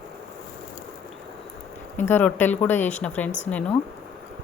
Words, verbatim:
ఇంకా రొట్టెలు కూడా చేసిన ఫ్రెండ్స్ నేను.